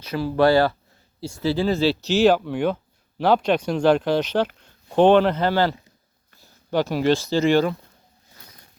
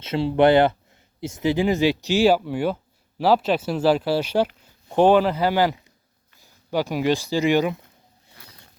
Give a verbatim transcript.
Şimdi bayağı istediğiniz etkiyi yapmıyor. Ne yapacaksınız arkadaşlar? Kovanı hemen bakın gösteriyorum.